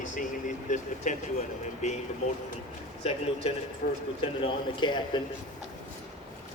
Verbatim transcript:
seeing these, this potential in him and being promoted from second lieutenant to first lieutenant on the captain.